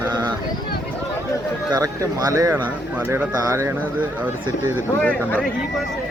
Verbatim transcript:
Correct മലയാണ്, മലയുടെ താഴെയാണ് ഇത് അവർ സെറ്റ് ചെയ്തിട്ടുണ്ട്. കണ്ടോ?